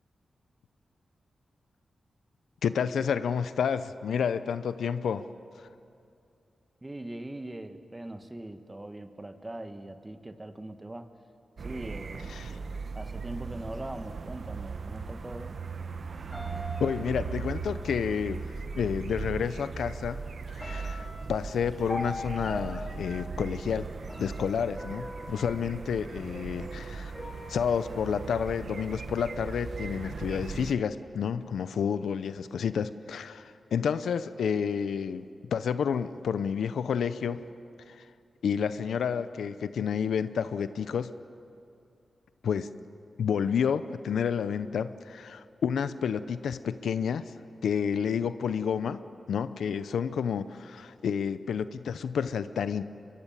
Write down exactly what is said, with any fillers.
¿Qué tal, César? ¿Cómo estás? Mira, de tanto tiempo. Guille, Guille, bueno, sí, todo bien por acá. ¿Y a ti qué tal? ¿Cómo te va? Sí, eh, hace tiempo que no hablábamos, cuéntame, ¿cómo está todo? Uy, mira, te cuento que eh, de regreso a casa pasé por una zona eh, colegial de escolares, ¿no? Usualmente eh, sábados por la tarde, domingos por la tarde tienen actividades físicas, ¿no? Como fútbol y esas cositas. Entonces, eh, pasé por, un- por mi viejo colegio y la señora que, que tiene ahí venta jugueticos, pues volvió a tener a la venta unas pelotitas pequeñas que le digo poligoma, ¿no? Que son como eh, pelotitas súper saltarín.